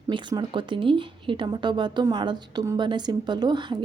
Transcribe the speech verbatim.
Mix ಮಾಡ್ಕೊತೀನಿ. ಈ tomato ಬಾತು ಮಾಡೋದು ತುಂಬಾ ಸಿಂಪಲ್ಲು. ಹಾಗೆ